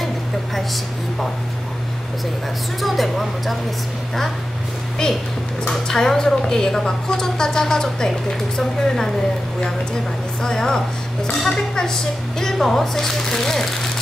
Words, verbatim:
육백팔십이 번. 그래서 얘가 순서대로 한번 짜보겠습니다. B. 자연스럽게 얘가 막 커졌다 작아졌다 이렇게 곡선 표현하는 모양을 제일 많이 써요. 그래서 사백팔십일 번 쓰실 때는